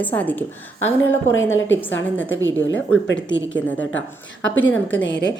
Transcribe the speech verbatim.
സാധിക്കും. അങ്ങനെയുള്ള കുറേ നല്ല ടിപ്സാണ് ഇന്നത്തെ വീഡിയോയിൽ ഉൾപ്പെടുത്തിയിരിക്കുന്നത് കേട്ടോ. അപ്പോൾ ഇനി നമുക്ക് നേരെ